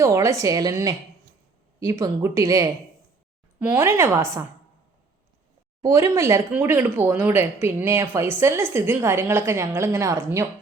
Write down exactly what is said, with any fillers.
ഓളെ ചേലന്നെ ഈ പെൺകുട്ടിയില്ലേ മോനെന്നെ വാസം പോരുമ്പോൾ എല്ലാവർക്കും കൂടി ഇങ്ങോട്ട് പോകുന്നൂടെ. പിന്നെ ഫൈസലിൻ്റെ സ്ഥിതിയും കാര്യങ്ങളൊക്കെ ഞങ്ങളിങ്ങനെ അറിഞ്ഞു.